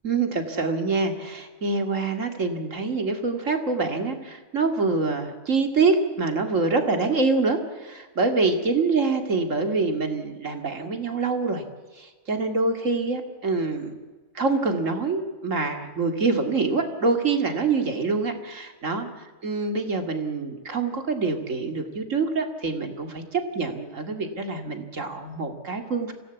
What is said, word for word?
Ừm, thật sự nha, nghe qua đó thì mình thấy những cái phương pháp của bạn á, nó vừa chi tiết mà nó vừa rất là đáng yêu nữa. Bởi vì chính ra thì bởi vì mình làm bạn với nhau lâu rồi, cho nên đôi khi á, ừm, không cần nói mà người kia vẫn hiểu á, đôi khi là nó như vậy luôn á. Đó, ừm, bây giờ mình không có cái điều kiện được như trước đó, thì mình cũng phải chấp nhận ở cái việc đó là mình chọn một cái phương